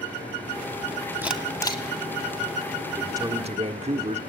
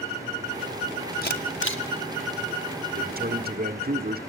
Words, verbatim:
Returning to Vancouver.